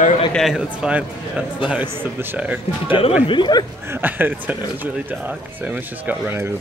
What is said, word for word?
Oh, okay, that's fine. That's the host of the show. Did you get it on video? I don't know, it was really dark, so much just got run over